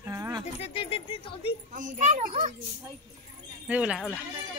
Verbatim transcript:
हाँ ओला ओला